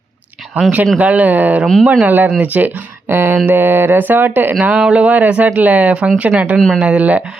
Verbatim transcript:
Function hall ரொம்ப நல்லா இருந்துச்சு. இந்த ரெசார்ட்டு நான் அவ்வளோவா ரெசார்ட்டில் ஃபங்க்ஷன் அட்டன் பண்ணதில்லை.